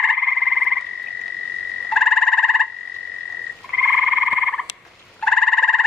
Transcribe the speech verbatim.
(no speech)